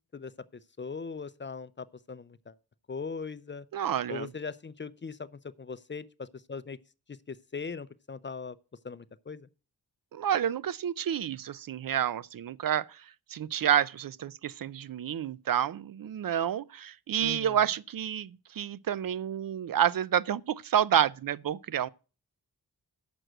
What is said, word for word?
dessa pessoa, se ela não tá postando muita coisa, ou Olha, você já sentiu que isso aconteceu com você, tipo, as pessoas meio que te esqueceram porque você não estava postando muita coisa? olha, eu nunca senti isso, assim, real, assim, nunca senti: "Ah, as pessoas estão esquecendo de mim e tal", não. E eu Uhum. acho que que também, às vezes, dá até um pouco de saudade, né, é bom criar um